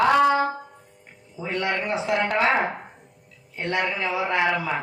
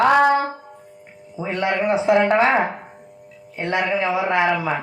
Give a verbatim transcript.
వెళ్ళారని వస్తారంటావా? వెళ్ళారని ఎవరు రారమ్మా.